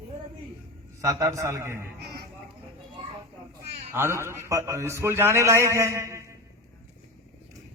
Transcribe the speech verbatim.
सात आठ साल के हैं। स्कूल जाने लायक है?